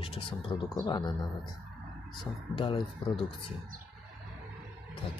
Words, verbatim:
Jeszcze są produkowane nawet. Są dalej w produkcji. Tak.